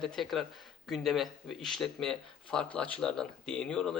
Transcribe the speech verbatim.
tekrar gündeme ve işletmeye farklı açılardan değiniyor olacağız.